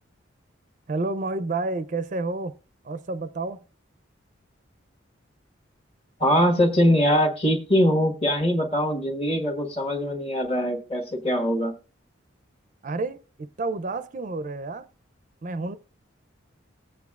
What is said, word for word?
Hello मोहित भाई, कैसे हो? और सब बताओ। हाँ सचिन यार, ठीक ही हूँ। क्या ही बताऊँ, जिंदगी का कुछ समझ में नहीं आ रहा है, कैसे क्या होगा। अरे, इतना उदास क्यों हो रहे हो यार? मैं हूं।